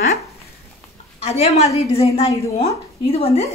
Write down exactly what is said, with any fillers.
அதே மாதிரி டிசைன் தான் இதுவும். இது வந்து